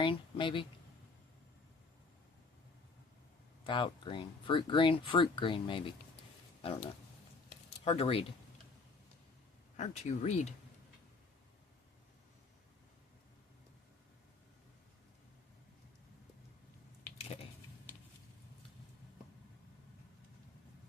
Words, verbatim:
maybe? Stout green. Fruit green? Fruit green, maybe. I don't know. Hard to read. Hard to read. Okay.